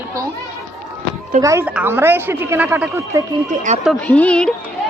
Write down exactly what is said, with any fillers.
তো গাইজ আমরা এসেছি কেনাকাটা করতে, কিন্তু এত ভিড়